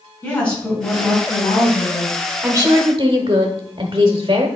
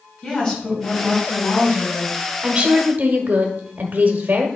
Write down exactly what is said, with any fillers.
Yes, but what about for Oliver? I'm sure it'll do you good, and please, it's very